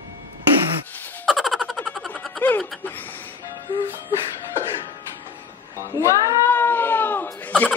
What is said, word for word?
Wow!